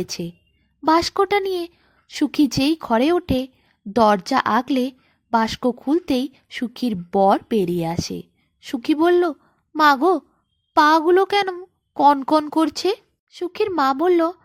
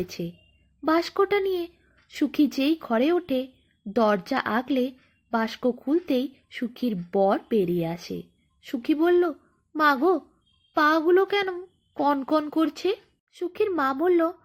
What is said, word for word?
হয়েছে। বাস্কটা নিয়ে সুখী যেই ঘরে ওঠে, দরজা আগলে বাস্ক খুলতেই সুখীর বর বেরিয়ে আসে। সুখী বলল, মা গো, পাগুলো কেন কনকন করছে? সুখীর মা বলল,